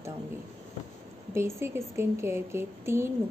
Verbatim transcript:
बताऊंगी। Basic skin care के तीन